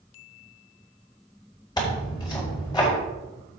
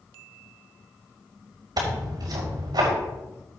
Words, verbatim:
(no speech)